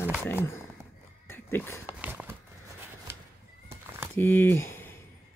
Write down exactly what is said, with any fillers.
kind of thing. Tactic. Die